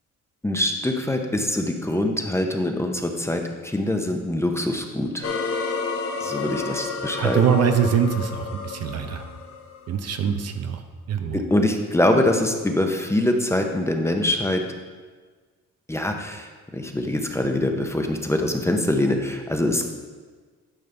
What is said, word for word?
'N Stück weit ist so die Grundhaltung in unserer Zeit: Kinder sind 'n Luxusgut. So würde ich das Ja, beschreiben. dummerweise sind sie's auch 'n bisschen leider. Sind sie schon 'n bisschen auch, irgendwo. Und ich glaube, dass es über viele Zeiten der Menschheit ja, ich überlege jetzt grade wieder, bevor ich mich zu weit aus'm Fenster lehne. Also, es